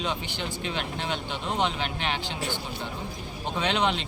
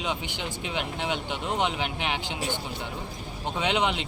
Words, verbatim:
అఫీషియల్స్కి వెంటనే వెళ్తుందో వాళ్ళు వెంటనే యాక్షన్ తీసుకుంటారు. ఒకవేళ వాళ్ళు